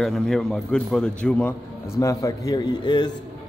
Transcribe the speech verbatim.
And I'm here with my good brother Juma. As a matter of fact, here he is.